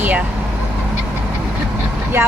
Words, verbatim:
Yeah.